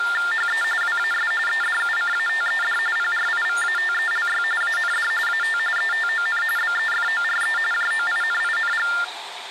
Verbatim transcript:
(no speech)